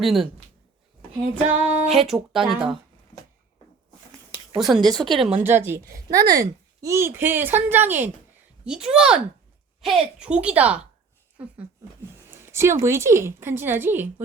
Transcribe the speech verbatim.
우리는 해적 해족단이다. 우선 내 소개를 먼저 하지. 나는 이 배의 선장인 이주원 해족이다. 수영 보이지? 간지나지?